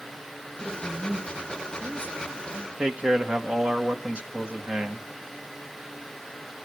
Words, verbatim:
Take care to have all our weapons close at hand.